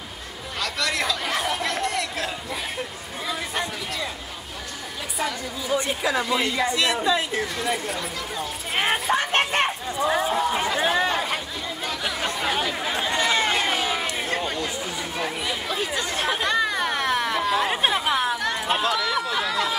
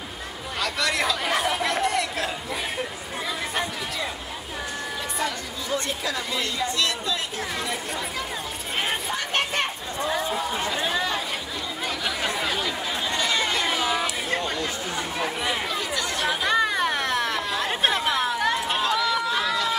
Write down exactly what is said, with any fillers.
もういいからもういいから消えたいって言ってないから